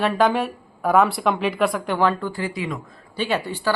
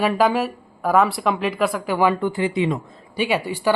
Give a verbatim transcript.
घंटा में आराम से कंप्लीट कर सकते हैं वन टू थ्री तीनों, ठीक है। तो इस तरह